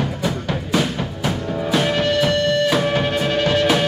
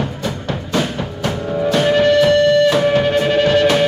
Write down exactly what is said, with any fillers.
(no speech)